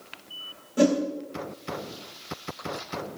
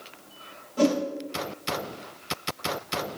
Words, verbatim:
(no speech)